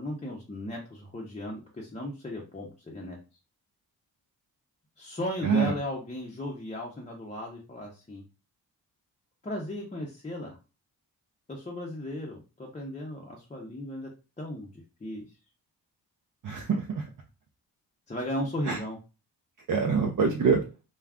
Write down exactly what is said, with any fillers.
não tenho os netos rodeando, porque senão não seria pombo, seria netos. Sonho é. dela é alguém jovial sentar do lado e falar assim: prazer em conhecê-la. Eu sou brasileiro, estou aprendendo a sua língua, ainda é tão difícil. Você vai ganhar um sorrisão. Caramba, pode crer.